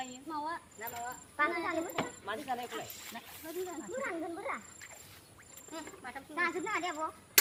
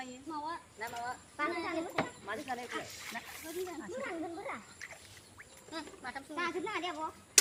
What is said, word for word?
Mau ah, nggak mau. Panas kan? Mari sana ikut. Nah, beri sana. Kurang kan beras. Eh, macam sini. Nah, sebenarnya dia boh.